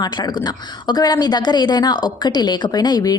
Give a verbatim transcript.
మాట్లాడుకుందాం. ఒకవేళ మీ దగ్గర ఏదైనా ఒక్కటి లేకపోయినా ఈ వీడియో